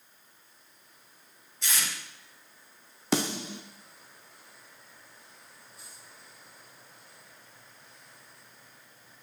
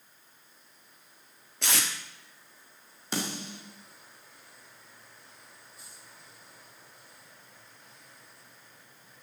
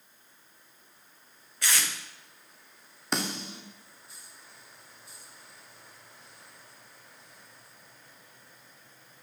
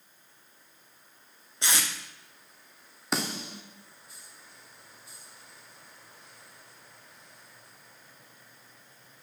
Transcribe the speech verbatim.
(no speech)